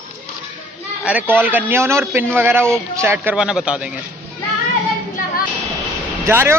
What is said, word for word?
अरे कॉल करनी है उन्हें और पिन वगैरह वो सेट करवाना बता देंगे। जा रहे हो?